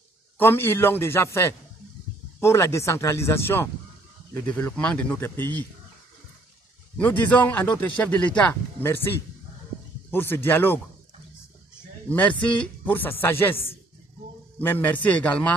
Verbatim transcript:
comme ils l'ont déjà fait pour la décentralisation, le développement de notre pays. Nous disons à notre chef de l'État, merci pour ce dialogue, merci pour sa sagesse, mais merci également